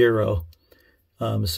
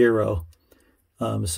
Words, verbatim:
zero. Um, so